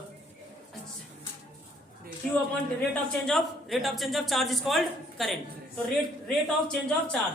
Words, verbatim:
Q upon rate of change of rate of change of charge is called current. So rate rate of change of charge.